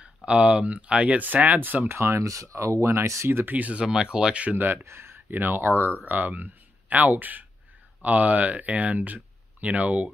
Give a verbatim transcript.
Um, I get sad sometimes uh, when I see the pieces of my collection that, you know, are um, out, uh, and, you know,